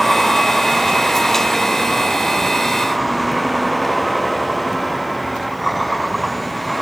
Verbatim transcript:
(no speech)